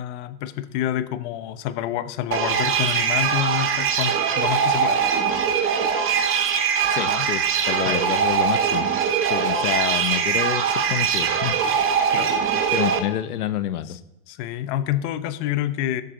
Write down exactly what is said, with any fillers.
perspectiva de cómo salvaguardar, salvaguardar tu animal lo más que se pueda. Sí, sí, salvaguardarlo lo máximo. Sí, o sea, no quiero ser conocido. Quiero mantener el, el anonimato. Sí, aunque en todo caso yo creo que